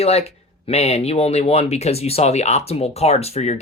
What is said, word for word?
like, man, you only won because you saw the optimal cards for your